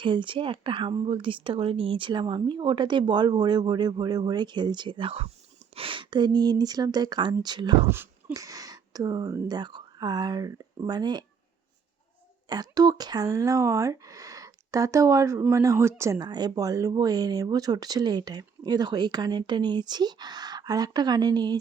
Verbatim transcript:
খেলছে। একটা হাম্বল দিস্তা করে নিয়েছিলাম আমি, ওটাতে বল ভরে ভরে ভরে ভরে খেলছে দেখো। তাই নিয়ে নিয়েছিলাম, তাই কাঁদছিল তো দেখো। আর মানে এত খেলনা আর তাতেও আর মানে হচ্ছে না, এ বলবো এ নেবো, ছোটো ছেলে এটাই। এ দেখো এই কানেরটা নিয়েছি, আর একটা কানে নিয়েছি